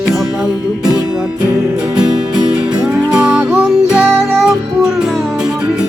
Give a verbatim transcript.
সকাল দুপুর রাতে আগুন যেন পূর্ণামণি